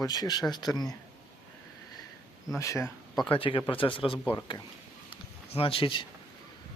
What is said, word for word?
Больші шестерні. Ну ще, поки тільки процес розборки. Значить,